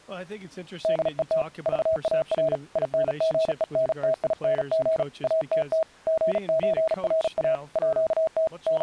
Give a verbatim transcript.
Well, I think it's interesting that you talk about perception of, of relationships with regards to players and coaches, because being being a coach now for much longer